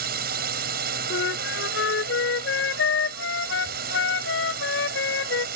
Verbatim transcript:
(no speech)